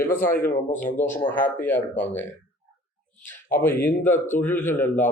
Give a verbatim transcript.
விவசாயிகள் ரொம்ப சந்தோஷமா ஹாப்பியா இருப்பாங்க. அப்ப இந்த தொழில்கள் எல்லாம்